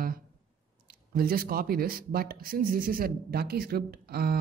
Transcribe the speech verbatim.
we'll just copy this, but since this is a Ducky script, uh,